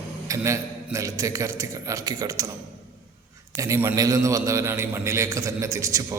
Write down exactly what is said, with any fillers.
എന്നെ നിലത്തേക്ക് ഇറക്കി ഇറക്കി കിടത്തണം. ഞാൻ ഈ മണ്ണിൽ നിന്ന് വന്നവനാണ്, ഈ മണ്ണിലേക്ക് തന്നെ തിരിച്ചു പോകും.